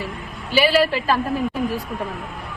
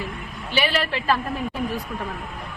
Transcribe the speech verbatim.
లేదు లేదు పెట్టి అంతా మేము చూసుకుంటామన్నారు.